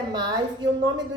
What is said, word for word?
mais. E o nome do